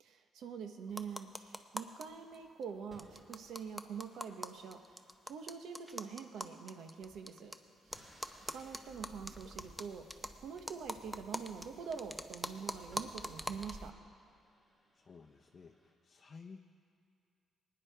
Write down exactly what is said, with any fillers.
そうですね。にかいめ以降は伏線や細かい描写、登場人物の変化に目が行きやすいです。他の人の感想を知ると、この人が言っていた場面はどこだろうと思いながら読むことも増えました。そうなんですね。最